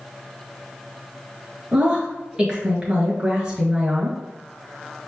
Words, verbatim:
"Ah!" exclaimed mother, grasping my arm.